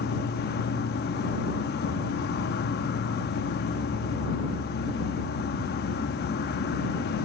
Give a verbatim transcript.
(no speech)